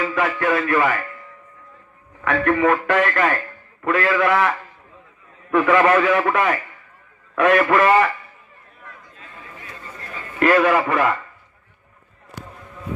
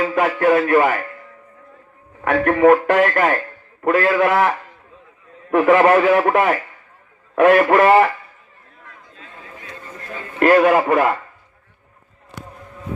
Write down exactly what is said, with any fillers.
चिरंजीव आहे. आणखी मोठा एक आहे पुढे ये जरा. दुसरा भाऊ जरा कुठं आहे? अरे ये पुढं ये जरा पुढं.